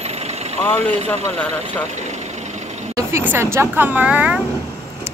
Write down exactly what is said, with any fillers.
Always a banana chocolate. To fix a jacamar